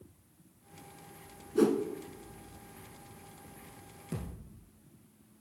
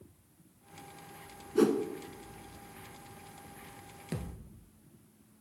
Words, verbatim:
(no speech)